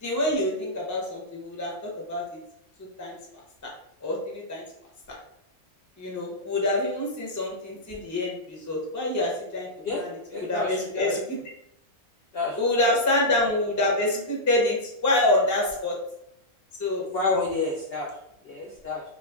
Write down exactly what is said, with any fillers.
the way you think about something, you would have thought about it two times faster or three times faster. You know, would have even seen something till the end result. While you are still trying to plan it, you would have executed. We would have sat down, we would have executed it while on that spot. So wow, yes, that yes, that